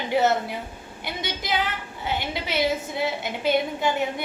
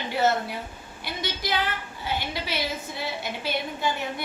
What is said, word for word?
പറഞ്ഞു എന്തൊക്കെയാ എൻ്റെ പേര് വെച്ചിട്ട് എൻ്റെ പേര് നിങ്ങൾക്ക് അറിയാം